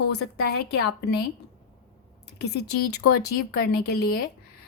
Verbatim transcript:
हो सकता है कि आपने किसी चीज़ को अचीव करने के लिए